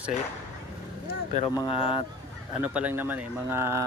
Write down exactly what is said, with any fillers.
Pero mga ano pa lang naman eh, mga